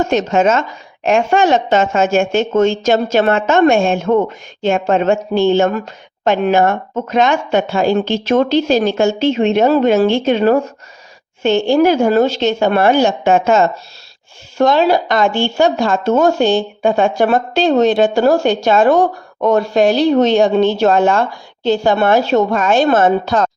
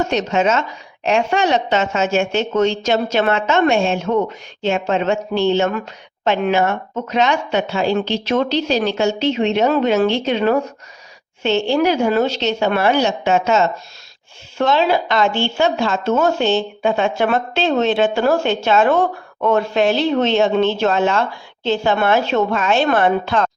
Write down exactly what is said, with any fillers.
से भरा, ऐसा लगता था जैसे कोई चमचमाता महल हो। यह पर्वत नीलम, पन्ना, पुखराज तथा इनकी चोटी से निकलती हुई रंग बिरंगी किरणों से इंद्रधनुष के समान लगता था। स्वर्ण आदि सब धातुओं से तथा चमकते हुए रत्नों से चारों ओर फैली हुई अग्नि ज्वाला के समान शोभायमान था।